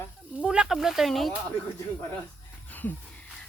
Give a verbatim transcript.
Bulak ka blue turnip. Abi ko dyan paras.